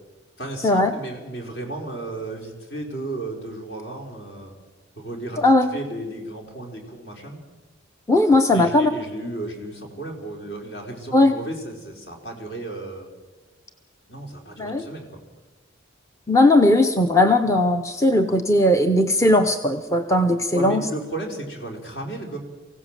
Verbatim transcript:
Enfin C'est si, vrai? mais mais vraiment, heu, vite fait deux, heu, deux jours avant, heu, relire Ah vite fait ouais? les les grands points des cours machin Oui, moi ça et m'a je pas l'ai mal et je l'ai eu, heu, je l'ai eu sans problème pour le la révision du Ouais. brevet, c'est c'est ça a pas duré, heu, non, ça a pas Bah duré une oui. semaine, quoi. Non, non, mais eux, ils sont vraiment dans, tu sais, le côté, heu, l'excellence, quoi. Il faut atteindre Ouais, mais l'excellence. le problème, c'est que tu vas le cramer le gomme.